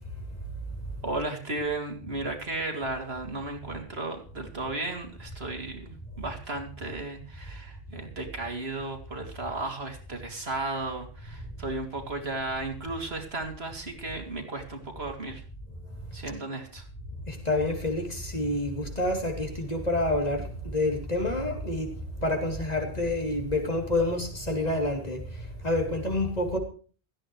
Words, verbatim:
Hola Steven, mira que la verdad no me encuentro del todo bien, estoy bastante eh, decaído por el trabajo, estresado, estoy un poco ya, incluso es tanto así que me cuesta un poco dormir, siendo honesto. Está bien, Félix. Si gustas, aquí estoy yo para hablar del tema y para aconsejarte y ver cómo podemos salir adelante. A ver, cuéntame un poco.